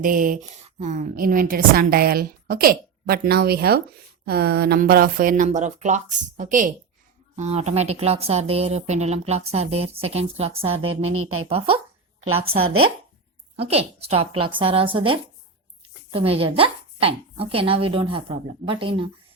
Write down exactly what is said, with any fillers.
they um, invented sundial. Okay, but now we have uh, number of a number of clocks. Okay, uh, automatic clocks are there, pendulum clocks are there, seconds clocks are there, many type of uh, clocks are there. Okay, stop clocks are also there to measure the time. Okay, now we don't have problem. But in